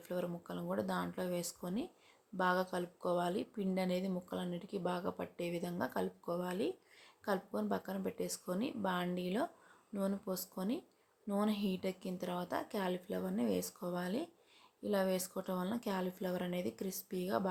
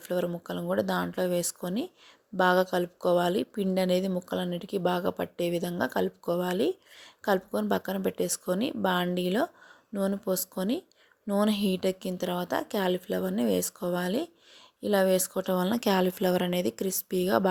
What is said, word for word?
Cauliflower ముక్కలను కూడా దాంట్లో వేసుకొని బాగా కలుపుకోవాలి. పిండి అనేది ముక్కలన్నిటికీ బాగా పట్టే విధంగా కలుపుకోవాలి. కలుపుకొని పక్కన పెట్టేసుకొని బాండీలో నూనె పోసుకొని నూనె హీట్ ఎక్కిన తర్వాత కాలీఫ్లవర్ని వేసుకోవాలి. ఇలా వేసుకోవటం వలన కాలీఫ్లవర్ అనేది క్రిస్పీగా